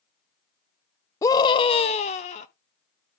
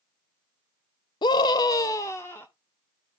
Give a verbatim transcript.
(no speech)